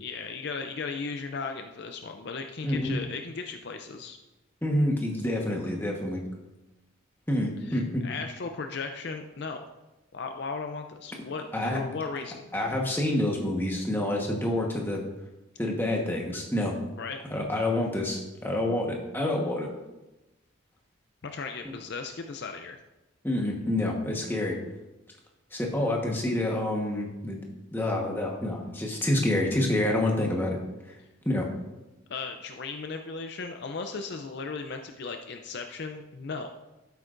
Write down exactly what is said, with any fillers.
Yeah, you gotta you gotta use your noggin for this one, but it can get you Mhm. it can get you places. Mhm. Ke definitely, definitely. Hmm. Astral projection? No. Why why would I want this? What I for what reason? I have seen those movies. No, it's a door to the to the bad things. No. Right? I I don't want this. I don't want it. I don't want it. I'm not trying to get possessed. Get this out of here. Mm-mm. No, it's scary. Say, "Oh, I can see the, um, the the the" no, it's just too scary, too scary. I don't wanna think about it. No. Uh, dream manipulation? Unless this is literally meant to be like Inception, no.